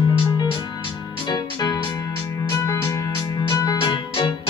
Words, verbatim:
(no speech)